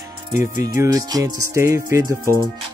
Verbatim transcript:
If you can't stay faithful,